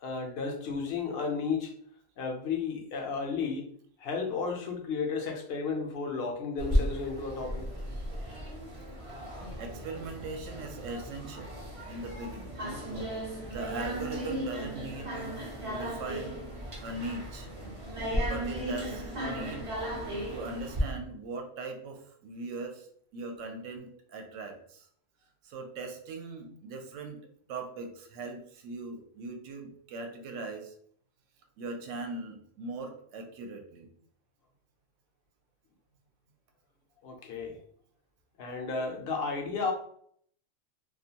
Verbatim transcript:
Uh, does choosing a niche every uh, early help, or should creators experiment before locking themselves into a topic? Experimentation is essential in the beginning. The algorithm doesn't need you to define a niche, but it does need to understand what type of viewers your content attracts. So testing different topics helps you YouTube categorize your channel more accurately. Okay. And uh, the idea